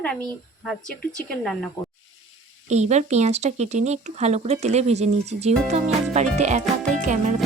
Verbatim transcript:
আমি ভাবছি একটু চিকেন রান্না করব। এইবার পেঁয়াজটা কেটে নিয়ে একটু ভালো করে তেলে ভেজে নিয়েছি। যেহেতু আমি আজ বাড়িতে একা, তাই ক্যামেরা